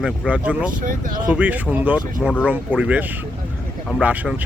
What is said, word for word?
ঘোরার জন্য খুবই সুন্দর মনোরম পরিবেশ। আমরা আসান